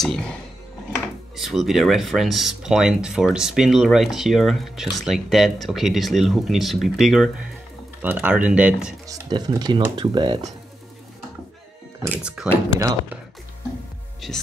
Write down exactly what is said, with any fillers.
see. This will be the reference point for the spindle right here, just like that. Okay, this little hook needs to be bigger, but other than that, it's definitely not too bad. Now let's clamp it up. Just